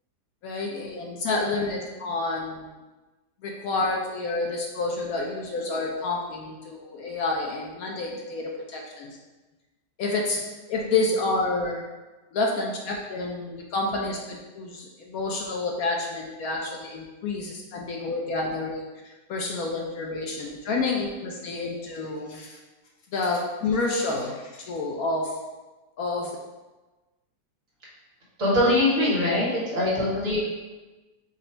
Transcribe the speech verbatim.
right? And set limits on require clear disclosure that users are talking to A I and mandate data protections. If it's if these are left unchecked, then the companies could use emotional attachment to actually increase spending or gathering personal information, turning intimacy into the commercial tool of of Totally agree, right? It's I totally